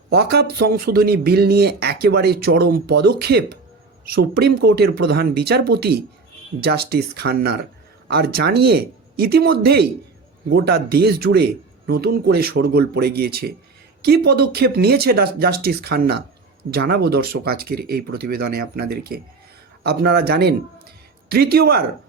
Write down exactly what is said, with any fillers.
ওয়াকফ সংশোধনী বিল নিয়ে একেবারে চরম পদক্ষেপ সুপ্রিম কোর্টের প্রধান বিচারপতি জাস্টিস খান্নার, আর জানিয়ে ইতিমধ্যেই গোটা দেশ জুড়ে নতুন করে শোরগোল পড়ে গিয়েছে। কি পদক্ষেপ নিয়েছে জাস্টিস খান্না জানাবো দর্শক আজকের এই প্রতিবেদনে আপনাদেরকে। আপনারা জানেন তৃতীয়বার